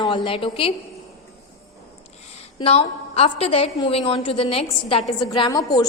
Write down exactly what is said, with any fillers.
all that. Okay. Now after that, moving on to the next, that is the grammar portion.